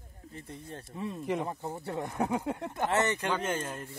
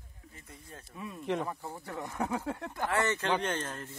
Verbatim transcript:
এই তো ই আছে কি হলো? আমার খবর দাও। এই খেলবি আয়